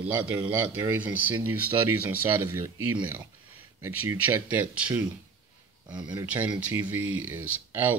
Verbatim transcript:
A lot, there's a lot. They'll even send you studies inside of your email. Make sure you check that too. Um, Entertaining T V is out.